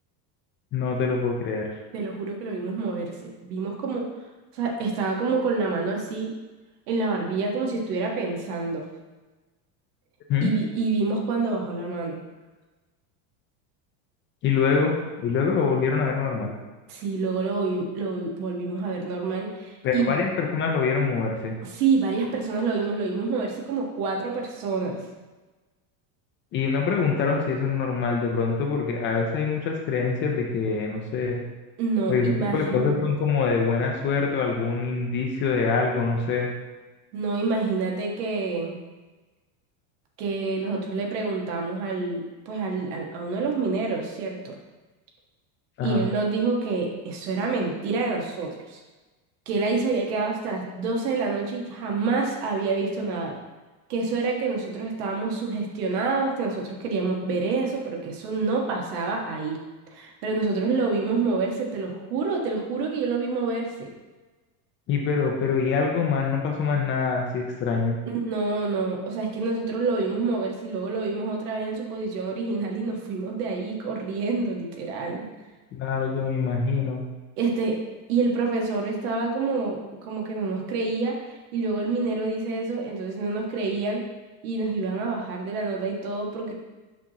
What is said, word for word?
No te lo puedo creer. Te lo juro que lo vimos moverse. Vimos como, o sea, estaba como con la mano así en la barbilla, como si estuviera pensando. Y, Ujú. vi- y vimos cuando bajó la mano. Y luego, y luego lo volvieron a ver normal. Sí, luego lo, vi- lo volvimos a ver normal. Pero Y varias personas lo vieron moverse. sí, varias personas lo vimos, lo vimos moverse como cuatro personas. Y no preguntaron si eso es normal de pronto, porque a veces hay muchas creencias de que, no sé, No, pues, y ese tipo de cosas son imagínate, como de buena suerte o algún indicio de algo, no sé. no, imagínate que, que nosotros le preguntamos al, pues al, al- a uno de los mineros, ¿cierto? Y él Ajá. nos dijo que eso era mentira de nosotros, que él ahí se había quedado hasta las doce de la noche y que jamás había visto nada, que eso era que nosotros estábamos sugestionados, que nosotros queríamos ver eso, pero que eso no pasaba ahí. Pero nosotros lo vimos moverse, te lo juro, te lo juro que yo lo vi moverse. Y pero, pero y algo más, no pasó más nada así extraño. No, no, o sea, es que nosotros lo vimos moverse y luego lo vimos otra vez en su posición original y nos fuimos de ahí corriendo, literal. Claro, yo me imagino. Este, y el profesor estaba como, como que no nos creía y luego el minero dice eso, entonces no nos creían y nos iban a bajar de la nota y todo porque